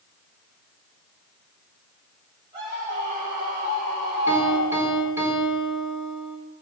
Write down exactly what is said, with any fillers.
(no speech)